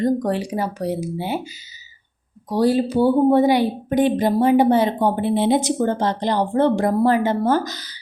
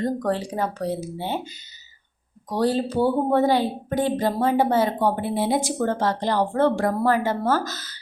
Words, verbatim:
முருகன் கோயிலுக்கு நான் போயிருந்தேன். கோயில் போகும்போது நான் இப்படி பிரம்மாண்டமாக இருக்கும் அப்படின்னு நினச்சி கூட பார்க்கல. அவ்வளோ பிரம்மாண்டமாக